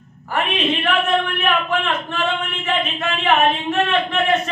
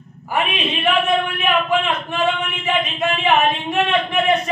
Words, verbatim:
आणि हिला जर म्हणले आपण असणार म्हणजे त्या ठिकाणी आलिंगन असणारे